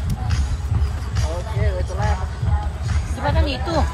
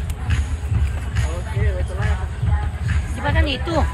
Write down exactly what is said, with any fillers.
Di ba ganito?